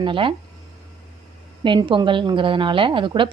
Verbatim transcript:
அதனால் வெண்பொங்கல்ங்கிறதுனால அது கூட